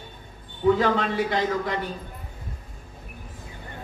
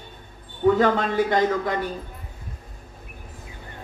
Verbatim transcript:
पूजा मांडली काही लोकांनी,